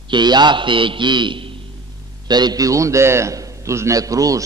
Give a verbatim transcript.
και οι άθεοι εκεί περιποιούνται τους νεκρούς